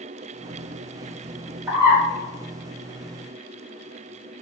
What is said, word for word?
(no speech)